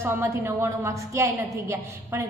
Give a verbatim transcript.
સો માંથી નવ્વાણું માર્ક્સ ક્યાંય નથી ગયા, પણ